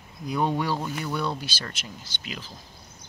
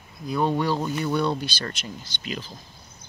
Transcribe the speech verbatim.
You will, you will be searching. It's beautiful.